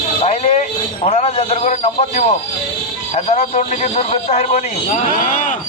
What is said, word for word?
তাইলে ওনারা যাদের করে নম্বর দিব এটারও দুর্নীতি দূর করতে পারবো নি।